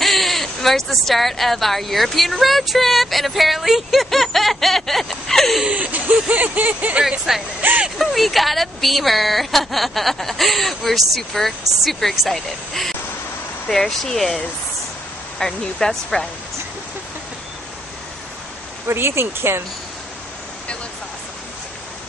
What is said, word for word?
marks the start of our European road trip, and apparently we're excited. We got a Beamer. We're super, super excited. There she is, our new best friend. What do you think, Kim? It looks awesome.